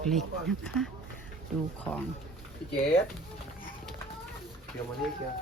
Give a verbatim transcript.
เหล็กนะคะดูของพี่เจสเกี่ยวมาดิเกี่ยว